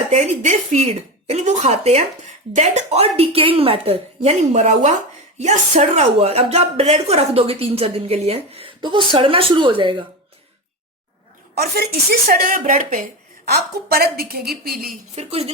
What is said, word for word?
यानी they feed यानी वो खाते हैं डेड और डिकेइंग मैटर यानी मरा हुआ या सड़ रहा हुआ। अब जब आप ब्रेड को रख दोगे तीन चार दिन के लिए तो वो सड़ना शुरू हो जाएगा और फिर इसी सड़े हुए ब्रेड पे आपको परत दिखेगी पीली, फिर कुछ दिन